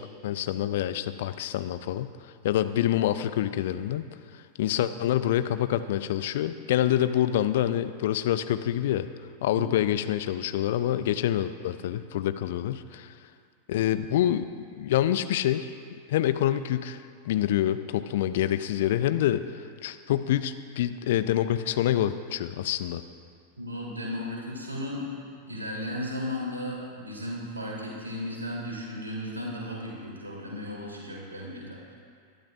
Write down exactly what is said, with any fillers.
Afganistan'dan veya işte Pakistan'dan falan ya da bilimum Afrika ülkelerinden insanlar buraya kapak atmaya çalışıyor. Genelde de buradan da hani burası biraz köprü gibi ya Avrupa'ya geçmeye çalışıyorlar ama geçemiyorlar tabii. Burada kalıyorlar. Ee, bu yanlış bir şey. Hem ekonomik yük bindiriyor topluma gereksiz yere hem de çok büyük bir e, demografik soruna yol açıyor aslında. Bu demografik sorun ilerleyen zamanda bizim fark ettiğimizden, düşündüğümüzden daha büyük bir probleme yol açacak bence de.